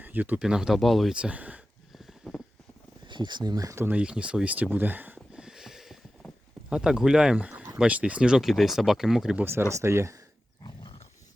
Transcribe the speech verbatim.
Ютуб іноді балується. Фіг з ними, то на їхній совісті буде. А так гуляємо. Бачите, сніжок іде, і собаки мокрі, бо все розтає.